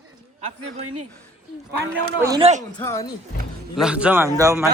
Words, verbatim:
आफ्नो बहिनी पानी ल्याउनु हुन्छ अनि ल जाऊ हामी गाउँमा